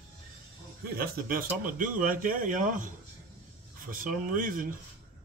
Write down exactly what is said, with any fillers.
That's the best I'm gonna do right there, y'all. For some reason,